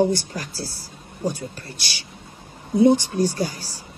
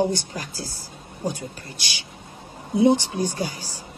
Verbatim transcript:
always practice what we preach. Note, please, guys.